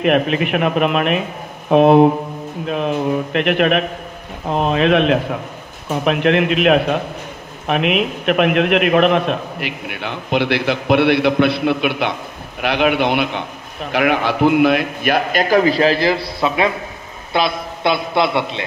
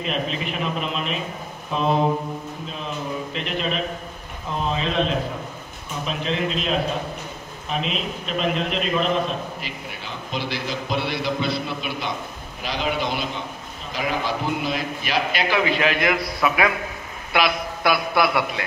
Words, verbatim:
एप्लिकेशना प्रमाणे त्याच्या चेड्याक हे जाल्लें आसा, पंचायतीन दिल्लें आसा आनी ते पंचायतीच्या रिकॉर्डान आसा. एक मिनिट हां, परत एकदा परत एकदा प्रश्न करता, रागाड जावं नाका, कारण हातून न्हय ह्या एका विशयाचेर सगळ्यांक त्रास त्रास त्रास जातले.